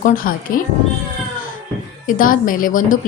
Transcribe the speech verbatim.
ಕೊಂಡು ಹಾಕಿ ಇದಾದಮೇಲೆ ಒಂದು